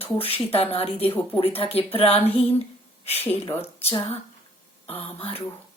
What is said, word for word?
ধর্ষিতা নারী দেহ পড়ে থাকে প্রাণহীন, সে লজ্জা আমারও।